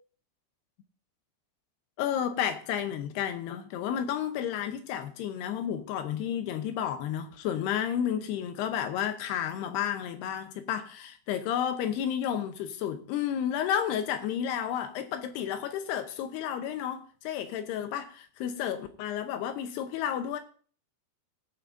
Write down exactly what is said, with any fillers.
เออแปลกใจเหมือนกันเนาะแต่ว่ามันต้องเป็นร้านที่แจ๋วจริงนะเพราะหมูกรอบอย่างที่อย่างที่บอกอะเนาะส่วนมากบางทีมันก็แบบว่าค้างมาบ้างอะไรบ้างใช่ปะแต่ก็เป็นที่นิยมสุดๆอืมแล้วนอกเหนือจากนี้แล้วอ่ะเอ้ยปกติแล้วเขาจะเสิร์ฟซุปให้เราด้วยเนาะเจ๊เอกเคยเจอปะคือเสิร์ฟมาแล้วแบบว่ามีซุปให้เราด้วย